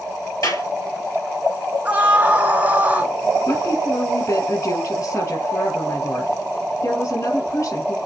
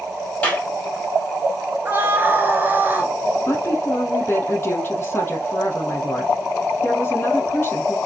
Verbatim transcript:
But before we bid adieu to the subject forever, my lord, there was another person who